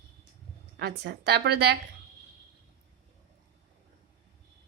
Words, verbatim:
আচ্ছা তারপরে দেখ